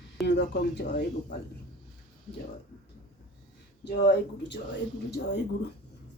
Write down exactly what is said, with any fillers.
এরকম জয় গোপাল, জয় জয় গুরু, জয় গুরু, জয় গুরু।